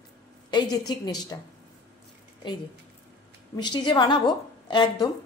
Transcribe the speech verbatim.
এই যে থিকনেসটা, এই যে মিষ্টি যে বানাবো একদম